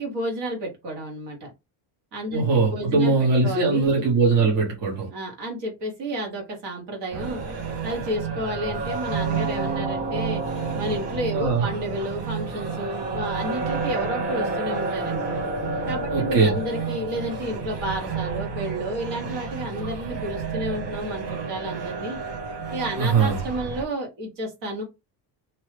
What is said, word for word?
భోజనాలు పెట్టుకోవడం అనమాట. అందరికి ఓహో! భోజనాలు కుటుంబం కలిసి పెట్టుకోవాలి. అందరికి భోజనాలు పెట్టుకోవటం. ఆ! అని చెప్పేసి అదొక సాంప్రదాయం. అది చేసుకోవాలి అంటే మా నాన్నగారు ఏమన్నారంటే, మన ఇంట్లో ఏవో ఆ! పండుగలు, ఫంక్షన్స్ ఆహ్, అన్నిట్లికి ఎవరో ఒకరు వస్తూనే ఉంటారండి. కాబట్టి ఓకే. మనందరికీ లేదంటే ఇంట్లో బారసాలో, పెళ్ళో ఇలాంటి వాటికి అందరిని పిలుస్తూనే ఉంటున్నాం మన చుట్టాలందరినీ. ఈ ఆహా! అనాథాశ్రమంలో ఇచ్చేస్తాను.